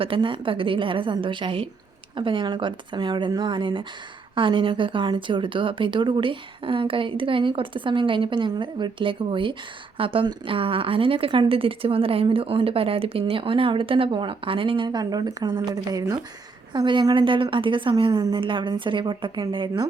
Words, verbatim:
അപ്പോൾ തന്നെ പകുതിയിലേറെ സന്തോഷമായി. അപ്പോൾ ഞങ്ങൾ കുറച്ച് സമയം അവിടെ നിന്നു ആനേനെ ആനേനൊക്കെ കാണിച്ചു കൊടുത്തു. അപ്പോൾ ഇതോടുകൂടി ഇത് കഴിഞ്ഞ് കുറച്ച് സമയം കഴിഞ്ഞപ്പോൾ ഞങ്ങൾ വീട്ടിലേക്ക് പോയി. അപ്പം ആനേനെയൊക്കെ കണ്ട് തിരിച്ചു പോകുന്ന ടൈമിൽ ഓൻ്റെ പരാതി പിന്നെ ഓൻ അവിടെ തന്നെ പോകണം, ആനേനെ ഇങ്ങനെ കണ്ടുകൊണ്ടിരിക്കണം എന്നുള്ളൊരിതായിരുന്നു. അപ്പോൾ ഞങ്ങൾ എന്തായാലും അധിക സമയം നിന്നില്ല, അവിടെ നിന്ന് ചെറിയ പൊട്ടൊക്കെ ഉണ്ടായിരുന്നു.